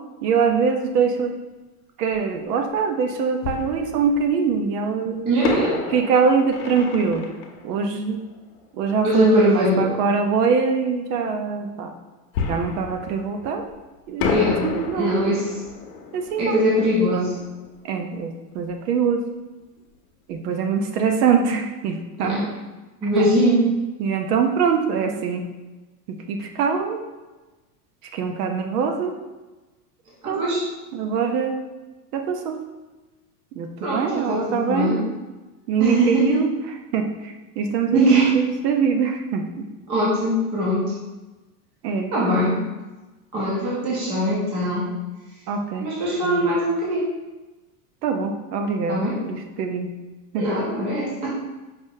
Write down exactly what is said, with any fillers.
E eu às vezes deixo, que, lá está, deixo estar ali só um bocadinho e ela fica ali tranquila. Hoje, hoje já foi mais para a claraboia e já, pá, já não estava a querer voltar. É, não, isso assim, é, é perigoso. É, é, depois é perigoso. E depois é muito estressante. Imagino. E então pronto, é assim. E ficava, fiquei um bocado nervosa. Ah, pois. Agora já passou. Eu estou bem, ela está bem. Ninguém caiu. E estamos aqui felizes da vida. Ótimo, pronto. É. Está bem. Olha, vou-te deixar então. Ok. Mas depois falamos mais um bocadinho. Tá bom, obrigada por este bocadinho. Não, não é essa.